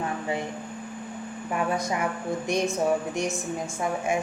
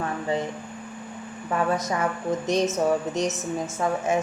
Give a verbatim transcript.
मान रहे। बाबा साहब को देश और विदेश में सब